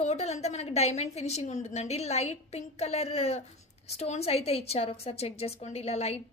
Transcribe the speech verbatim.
Total అంతా మనకి diamond finishing ఉంటుందండి. లైట్ పింక్ కలర్ స్టోన్స్ అయితే ఇచ్చారు, ఒకసారి చెక్ చేసుకోండి. ఇలా లైట్